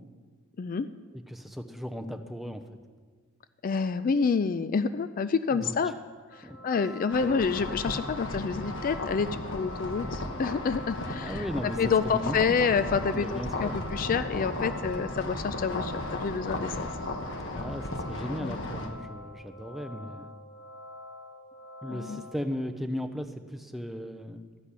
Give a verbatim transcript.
Mmh mh. Et que ça soit toujours rentable pour eux, en fait. Eh oui! Ah, vu comme Donc ça, ouais, en fait, moi, je je cherchais pas comme ça, je me suis dit: «Peut-être, allez, tu prends l'autoroute, Ah oui, non, tu as mais payé ça ton serait bien. forfait, heu, enfin, tu as payé ton Bien truc un sûr. peu plus cher et en fait, heu, ça recharge ta voiture, tu as plus besoin d'essence». Ah, ça serait génial après, moi je j'adorerais, mais le système, heu, qui est mis en place, c'est plus, heu